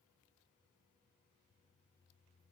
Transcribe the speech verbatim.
(no speech)